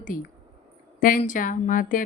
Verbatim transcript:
त्यांच्या मात्या